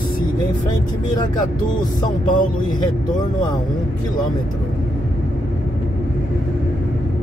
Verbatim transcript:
Siga em frente, Miracatu, São Paulo e retorno a um quilômetro.